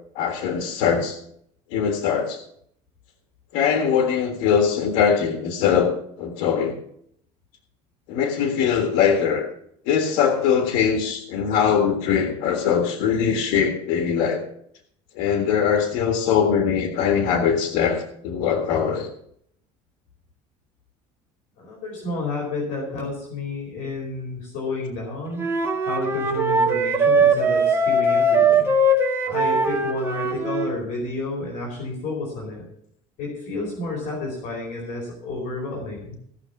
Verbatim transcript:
action starts, even starts. Kind wording feels encouraging instead of controlling. It makes me feel lighter. This subtle change in how we treat ourselves really shape daily life. And there are still so many tiny habits left to uncover. Another small habit that helps me in slowing down how I consume information instead of skimming everything. I pick one article or video and actually focus on it. It feels more satisfying and less overwhelming.